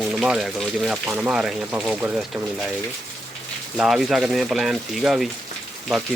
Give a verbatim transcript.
ਨਮਾ ਲਿਆ ਕਰੋ ਜਿਵੇਂ ਆਪਾਂ ਨਮਾ ਰਹੇ ਹਾਂ। ਆਪਾਂ ਫੋਗਰ ਸਿਸਟਮ ਨਹੀਂ ਲਾਏਗੇ, ਲਾ ਵੀ ਸਕਦੇ ਹਾਂ, ਪਲਾਨ ਸੀਗਾ ਵੀ। ਬਾਕੀ